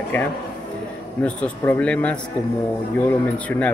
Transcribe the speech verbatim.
acá. Nuestros problemas, como yo lo mencionaba,